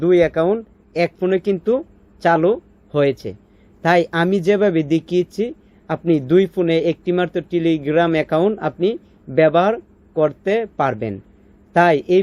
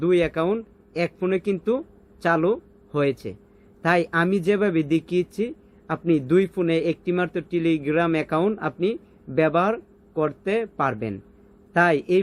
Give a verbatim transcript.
দুই অ্যাকাউন্ট এক ফোনে কিন্তু চালু হয়েছে। তাই আমি যেভাবে দেখিয়েছি আপনি দুই ফোনে একটি মাত্র টেলিগ্রাম অ্যাকাউন্ট আপনি ব্যবহার করতে পারবেন। তাই এই